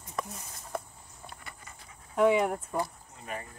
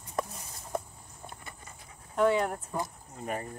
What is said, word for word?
Oh yeah, that's cool.